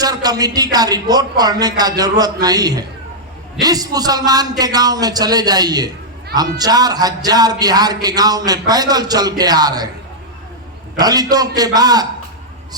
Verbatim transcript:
Committee का report पढ़ने का जरूरत नहीं है। जिस मुसलमान के गांव में चले जाइए, हम चार हजार बिहार के गांव में पैदल चल के आ रहे हैं। दलितों के बाद